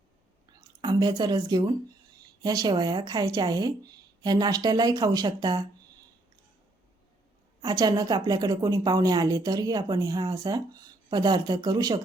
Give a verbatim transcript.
आंब्याचा रस घेऊन ह्या शेवया खायच्या आहे. ह्या नाश्त्यालाही खाऊ शकता. अचानक आपल्याकडे कोणी पाहुणे आले तरी आपण हा असा पदार्थ करू शकतो.